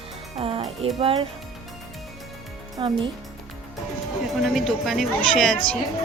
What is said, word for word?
এবার আমি এখন আমি দোকানে বসে আছি।